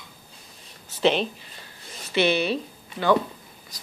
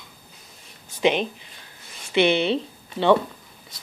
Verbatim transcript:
Stay. Stay. Nope.